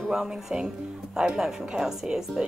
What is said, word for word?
The overwhelming thing that I've learned from K R C is that